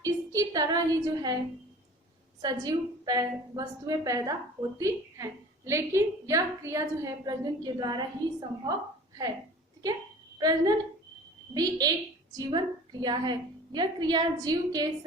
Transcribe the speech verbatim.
इसकी तरह ही जो है सजीव वस्तुएं पैदा होती हैं, लेकिन यह क्रिया जो है प्रजनन के द्वारा ही संभव है। ठीक है, प्रजनन भी एक जीवन क्रिया है। यह क्रिया जीव के